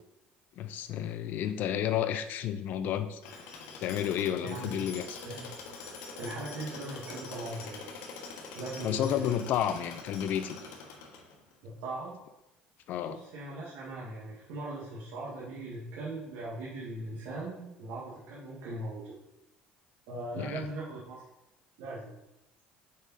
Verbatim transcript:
بس آه، انت ايه رأيك في الموضوع؟ تعملوا ايه ولا المفروض ايه اللي بيحصل؟ يعني الحاجات دي بتبقى كلب طبعا يعني بس هو كلب لازم متطعم يعني كلب بيتي. بالطعم. اه. بص هي ملهاش أمان، يعني في مرض اسمه السعار ده بيجي للكلب أو بيجي للإنسان من عضة الكلب ممكن يموته، فده لازم يعني ياخد الفحص، لازم.